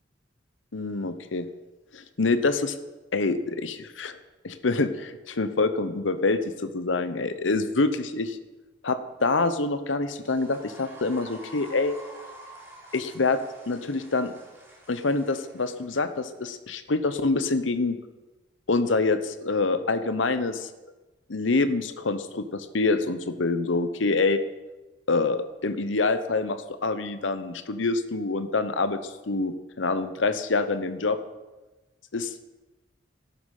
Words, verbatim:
Hm, okay. Ne, das ist ey, ich ich bin ich bin vollkommen überwältigt sozusagen, ey. Ist wirklich ich habe da so noch gar nicht so dran gedacht. Ich dachte immer so: „Okay, ey, ich werde natürlich dann“, und ich meine, das, was du gesagt hast, es spricht auch so 'n bisschen gegen unser jetzt, äh, allgemeines Lebenskonstrukt, was wir jetzt uns so bilden. So: „Okay, ey, äh, im Idealfall machst du Abi, dann studierst du und dann arbeitest du, keine Ahnung, dreißig Jahre in dem Job.“ Es ist